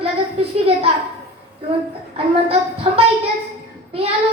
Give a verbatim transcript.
लगेच पिशवी घेतात आणि म्हणतात थांबा इथेच मी आलो.